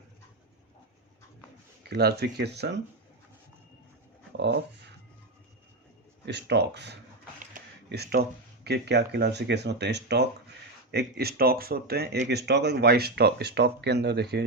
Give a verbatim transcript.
Classification of stocks. Stock के क्या classification होते हैं? स्टॉक एक स्टॉक्स होते हैं, एक स्टॉक और वाई स्टॉक। स्टॉक के अंदर देखिए